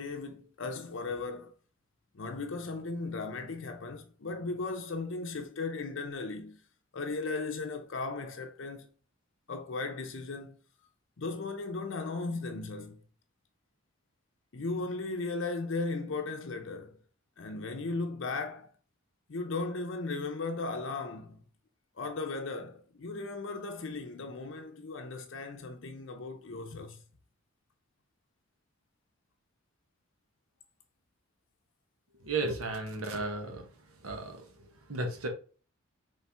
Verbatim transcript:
stay with us forever, not because something dramatic happens, but because something shifted internally. A realization, a calm acceptance, a quiet decision. Those mornings don't announce themselves. You only realize their importance later. And when you look back, you don't even remember the alarm or the weather. You remember the feeling, the moment you understand something about yourself. Yes, and uh, uh, that's the